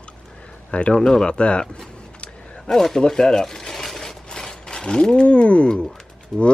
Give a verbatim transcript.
I don't know about that. I'll have to look that up. Ooh.